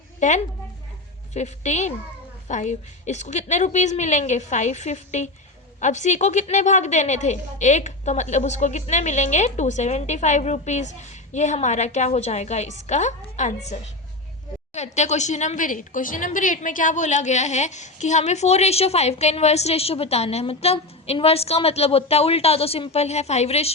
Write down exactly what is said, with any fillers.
Ten, fifteen, five. इसको कितने rupees मिलेंगे? Five fifty. अब सी को कितने भाग देने थे? एक, तो मतलब उसको कितने मिलेंगे? To seventy five rupees. ये हमारा क्या हो जाएगा इसका आंसर। करते हैं question number eight. Question number eight में क्या बोला गया है कि हमें फोर रेशियो फाइव का इन्वर्स रेशियो बताना है। मतलब इन्वर्स का मतलब होता है उल्टा, तो सिंपल है फाइव रेशियो